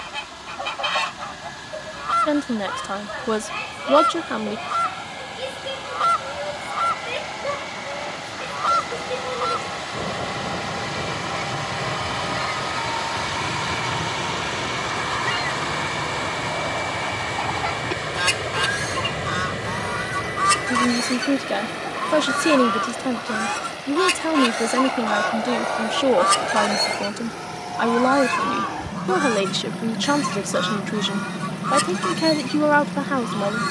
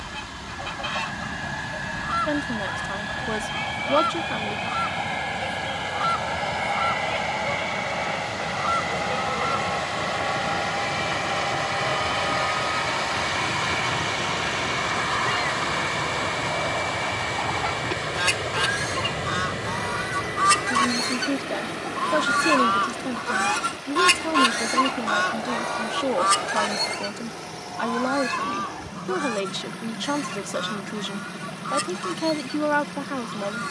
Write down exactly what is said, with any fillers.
Until next time was Watch Your Family. Again. If I should see anybody tempting, you will tell me if there's anything I can do, I'm sure, replied Missus Thornton. I rely upon you. Call her ladyship from the chances of such an intrusion, by taking care that you are out of the house, Molly.